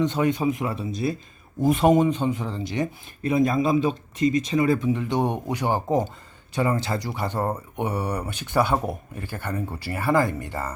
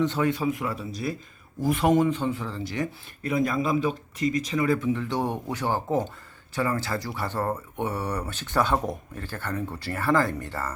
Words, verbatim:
서희 선수라든지 우성훈 선수라든지 이런 양감독 티비 채널의 분들도 오셔갖고 저랑 자주 가서 어, 식사하고 이렇게 가는 곳 중에 하나입니다.